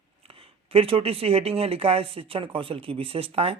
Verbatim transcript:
फिर छोटी सी हेडिंग है, लिखा है शिक्षण कौशल की विशेषताएं।